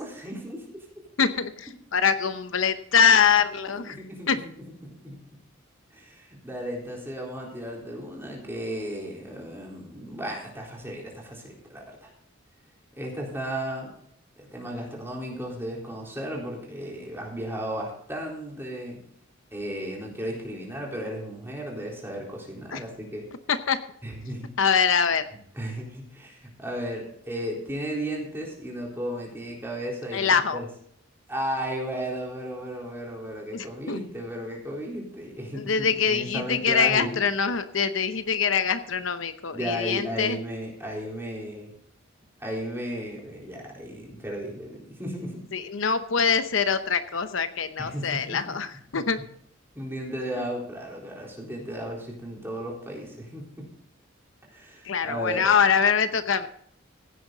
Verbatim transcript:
para completarlo. Dale, entonces vamos a tirarte una que... eh, bueno, está facilita, está facilita, la verdad. Esta está... Temas gastronómicos debes conocer porque has viajado bastante. Eh, no quiero discriminar, pero eres mujer, debes saber cocinar, así que... A ver, a ver. A ver, eh, tiene dientes y no come, tiene cabeza y El no ajo. estás... Ay, bueno, pero, pero, pero, pero, ¿qué comiste? ¿Pero qué comiste? Desde que dijiste que Honestamente, era ahí, gastronómico, desde dijiste que era gastronómico y ya ahí, ahí dientes, me, ahí me, ahí me, ya ahí perdí, perdí. sí, no puede ser otra cosa que no sea el ajo. Un diente de ajo, claro, claro, esos dientes de ajo existen en todos los países. A Claro, bueno, ver, ahora a ver, me toca.